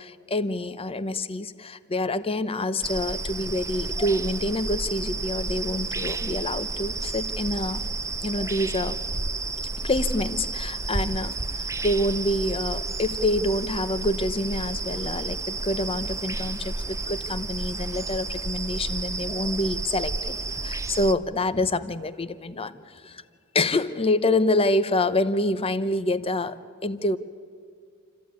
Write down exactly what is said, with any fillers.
M A or M S Cs, they are again asked uh, to be very to maintain a good C G P A, or they won't uh, be allowed to sit in a you know these uh, placements. And uh, they won't be uh, if they don't have a good resume as well, uh, like with good amount of internships with good companies and letter of recommendation, then they won't be selected. So that is something that we depend on. Later in the life, uh, when we finally get uh, into